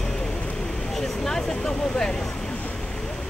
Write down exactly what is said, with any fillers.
шістнадцятого вересня.